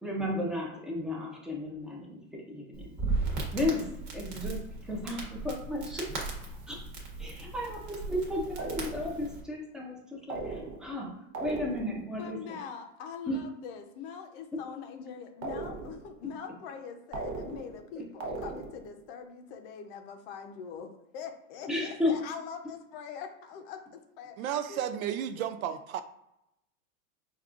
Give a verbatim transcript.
remember that in the afternoon and in the evening. This is just because I forgot my shoes. I honestly forgot it. All this just, I was just like, huh, wait a minute, what but is Mel, it? I love this. Mel is so Nigerian. Mel, Mel Prayer said, may the people coming to disturb you today never find you. I love this prayer. I love this prayer. Mel said, may you jump and pop.